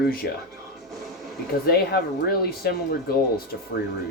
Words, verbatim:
Erusea, because they have really similar goals to Free Erusea.